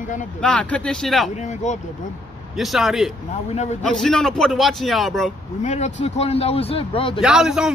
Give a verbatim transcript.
There, nah, cut that shit out. We didn't even go up there, bro. Yes, y'all did. Nah, we never did. I'm sitting on the porch watching y'all, bro. We made it up to the corner and that was it, bro. Y'all is on